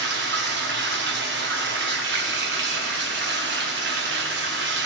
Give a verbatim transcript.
(no speech)